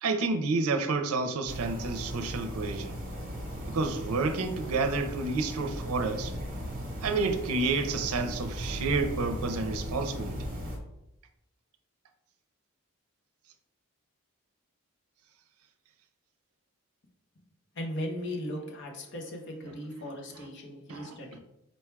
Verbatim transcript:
I think these efforts also strengthen social cohesion because working together to restore forests, I mean, it creates a sense of shared purpose and responsibility. And when we look at specific reforestation case study,